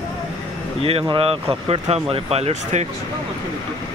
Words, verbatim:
ये हमारा कॉकपिट था, हमारे पायलट्स थे।